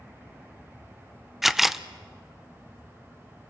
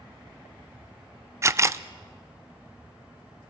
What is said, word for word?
(no speech)